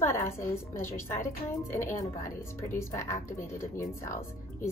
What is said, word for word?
Blood assays measure cytokines and antibodies produced by activated immune cells